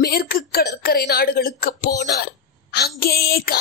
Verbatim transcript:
மேற்கு கடற்கரை நாடுகளுக்கு போனார். அங்கேயே